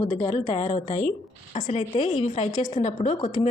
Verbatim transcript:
ముద్దగారెలు తయారవుతాయి. అసలైతే ఇవి ఫ్రై చేస్తున్నప్పుడు కొత్తిమీర